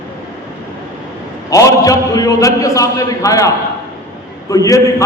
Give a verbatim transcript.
और जब दुर्योधन के सामने दिखाया तो ये दिखा